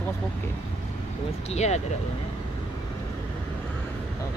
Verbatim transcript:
Tunggu smoker. Tunggu sikit lah, tak ada.